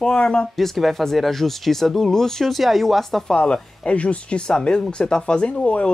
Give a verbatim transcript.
forma, diz que vai fazer a justiça do Lucius, e aí o Asta fala, é justiça mesmo que você tá fazendo ou é